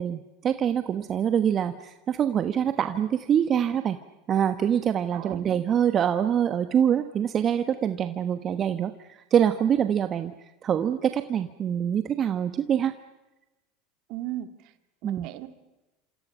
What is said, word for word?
Thì trái cây nó cũng sẽ có đôi khi là nó phân hủy ra, nó tạo thêm cái khí ga đó bạn, à, kiểu như, cho bạn làm cho bạn đầy hơi rồi ở hơi, ở chua đó, thì nó sẽ gây ra cái tình trạng trào ngược dạ dày nữa. Cho nên là không biết là bây giờ bạn thử cái cách này, ừm, như thế nào trước đi ha? Ừm, mình nghĩ